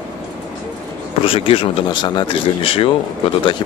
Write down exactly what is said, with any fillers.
Προσεγγίζουμε τον Ασανά της Διονυσίου με το ταχύ